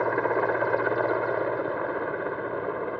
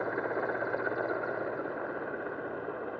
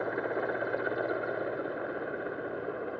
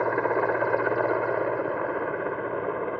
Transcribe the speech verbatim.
(no speech)